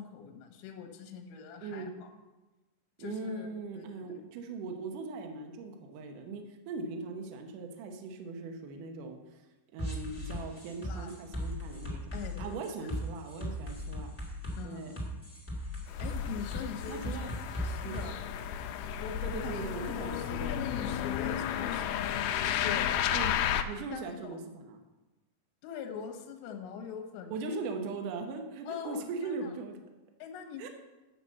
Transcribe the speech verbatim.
口味嘛，所以我之前觉得还好。嗯、就是，嗯，嗯就是我我做菜也蛮重口味的。你那你平常你喜欢吃的菜系是不是属于那种嗯比较偏辣菜香菜的那种？哎啊，我也喜欢吃辣，我也喜欢吃辣。对。哎、嗯，你说你是吃辣？是的。我可不可以有这种实验的饮食？我也喜欢吃。对，嗯，你是不是喜欢吃螺蛳粉啊？对，螺蛳粉、老友粉。我就是柳州的，哦、我就是柳州的。哎，那你